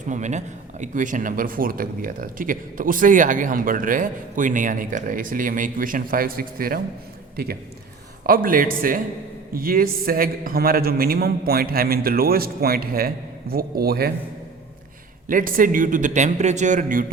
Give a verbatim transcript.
उसमें मैंने equation number four तक दिया था, ठीक है। तो उससे ही आगे हम बढ़ रहे हैं, कोई नया नहीं कर रहे हैं, इसलिए मैं इक्वेशन फाइव सिक्स दे रहा हूँ, ठीक है। अब लेट से ये सेग हमारा जो मिनिमम पॉइंट है, I mean the lowest point है, वो ओ है। लेट से due to the temperature, due